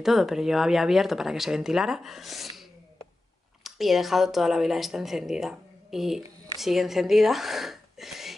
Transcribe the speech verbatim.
todo, pero yo había abierto para que se ventilara y he dejado toda la vela esta encendida y sigue encendida